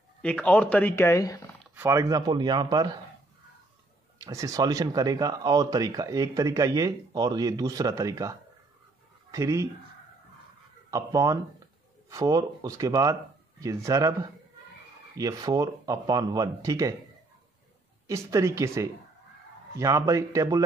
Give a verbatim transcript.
एक और तरीका है, फॉर एग्जांपल यहाँ पर ऐसे सॉल्यूशन करेगा और तरीका, एक तरीका ये और ये दूसरा तरीका, थ्री अपॉन फोर, उसके बाद ये ज़रब ये फोर अपॉन वन, ठीक है। इस तरीके से यहाँ पर टेबल